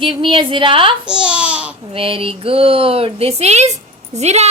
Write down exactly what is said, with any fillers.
Give me a giraffe. Yeah. Very good. This is giraffe.